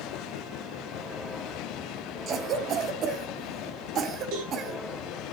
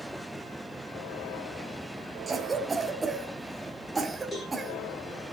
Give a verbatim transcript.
(no speech)